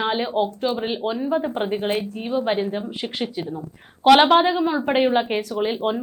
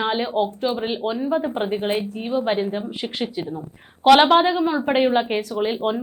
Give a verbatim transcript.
നാല് ഒക്ടോബറിൽ ഒൻപത് പ്രതികളെ ജീവപര്യന്തം ശിക്ഷിച്ചിരുന്നു. കൊലപാതകം ഉൾപ്പെടെയുള്ള കേസുകളിൽ